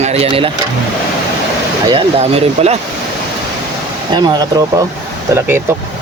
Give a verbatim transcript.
area nila. Ayan, dami rin pala. Ayan mga katropa, oh. Talakitok.